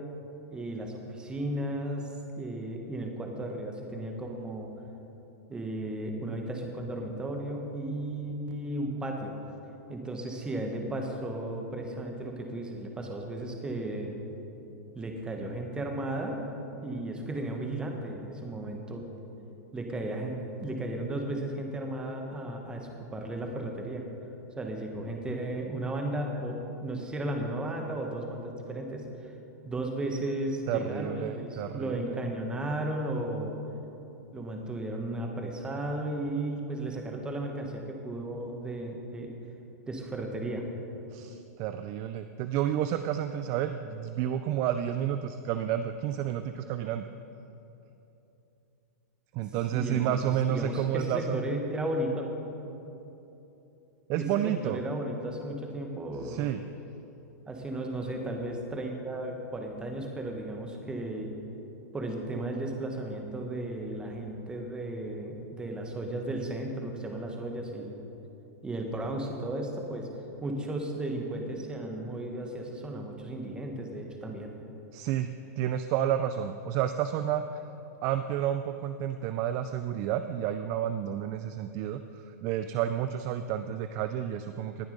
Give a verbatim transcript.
y las oficinas, eh, y en el cuarto de arriba sí tenía como eh, una habitación con dormitorio y, y un patio. Entonces sí, a él le pasó precisamente lo que tú dices, le pasó dos veces que le cayó gente armada y eso que tenía un vigilante en ese momento. Le, caía, gen- le cayeron dos veces gente armada a, a desocuparle la ferretería. O sea, les llegó gente, una banda, o no sé si era la misma banda o dos bandas diferentes. Dos veces llegaron, Terrible, les- lo terrible. encañonaron, lo, lo mantuvieron apresado y pues le sacaron toda la mercancía que pudo de, de, de su ferretería. Terrible. Te- Yo vivo cerca de Santa Isabel, vivo como a diez minutos caminando, quince minuticos caminando. Entonces Y sí, más o entonces, menos sé digamos, cómo es ese la sector zona. e- era bonito. Es Ese sector bonito, era bonito hace mucho tiempo, sí. hace unos, no sé, tal vez treinta cuarenta años, pero digamos que por el tema del desplazamiento de la gente de, de las ollas del centro, lo que se llaman las ollas y, y el Bronx y todo esto, pues muchos delincuentes se han movido hacia esa zona, muchos indigentes, de hecho, también. Sí, tienes toda la razón. O sea, esta zona ha empeorado un poco en el tema de la seguridad y hay un abandono en ese sentido. De hecho, hay muchos habitantes de calle y eso como que